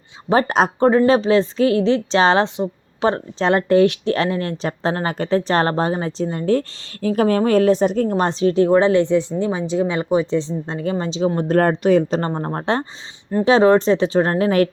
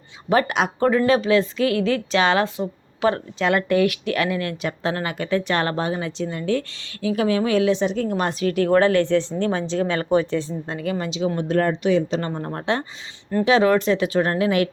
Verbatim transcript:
But అక్కడుండే ప్లేస్కి ఇది చాలా సూపర్, చాలా టేస్టీ అని నేను చెప్తాను. నాకైతే చాలా బాగా నచ్చిందండి. ఇంకా మేము వెళ్ళేసరికి ఇంకా మా స్వీటీ కూడా లేచేసింది, మంచిగా మెలకు వచ్చేసింది, తనకి మంచిగా ముద్దులాడుతూ వెళ్తున్నాం అన్నమాట. ఇంకా రోడ్స్ అయితే చూడండి, నైట్